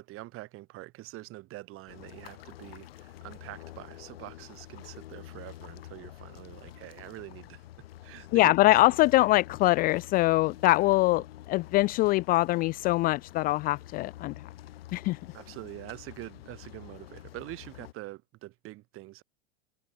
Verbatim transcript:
the unpacking part because there's no deadline that you have to be unpacked by, so boxes can sit there forever until you're finally like, "Hey, I really need to I Yeah, need but I also don't like clutter, so that will eventually bother me so much that I'll have to unpack. Absolutely, yeah, that's a good that's a good motivator, but at least you've got the the big things